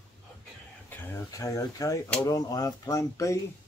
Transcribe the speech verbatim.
Okay, okay, okay, okay. Hold on, I have plan B.